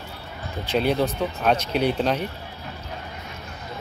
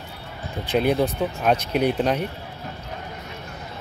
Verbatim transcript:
तो चलिए दोस्तों, आज के लिए इतना ही।